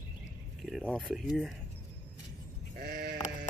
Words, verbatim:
Get it off of here.